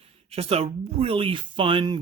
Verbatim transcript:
Just a really fun